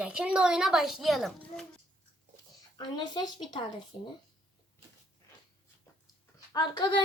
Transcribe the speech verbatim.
Şimdi oyuna başlayalım. Anne seç bir tanesini. Arkadaşlar